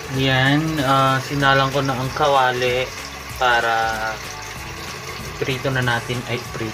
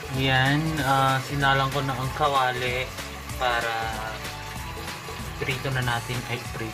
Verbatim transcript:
Yan, uh, sinalang ko na ang kawali para prito na natin ay prito.